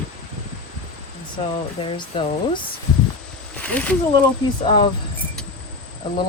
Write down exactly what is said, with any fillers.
And so there's those. This is a little piece of a little